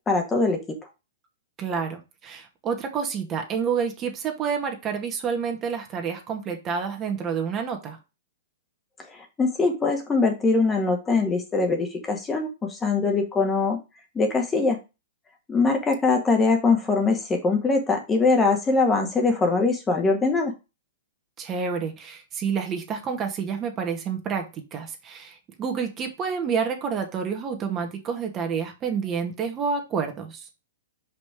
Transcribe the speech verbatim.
para todo el equipo. Claro. Otra cosita, ¿en Google Keep se puede marcar visualmente las tareas completadas dentro de una nota? Así puedes convertir una nota en lista de verificación usando el icono de casilla. Marca cada tarea conforme se completa y verás el avance de forma visual y ordenada. Chévere. Sí, las listas con casillas me parecen prácticas. Google Keep puede enviar recordatorios automáticos de tareas pendientes o acuerdos.